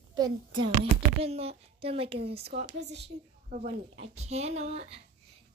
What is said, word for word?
bend down. I have to bend that down like in a squat position or one knee. I cannot